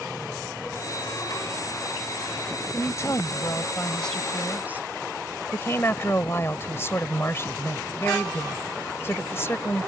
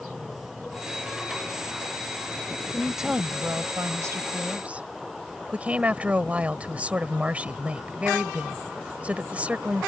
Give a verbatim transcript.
Can you tell me where I'll find Mister Forbes? We came after a while to a sort of marshy lake, very big, so that the circling